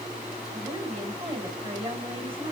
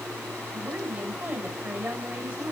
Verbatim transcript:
Brilliant toilet for a young lady.